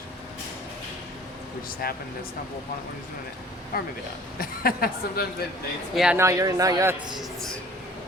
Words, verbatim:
We just happened to stumble upon it when he's doing it. Or maybe not. Sometimes they, they yeah, no, you're no, you're.